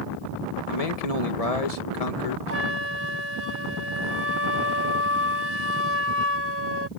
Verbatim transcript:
A man can only rise and conquer.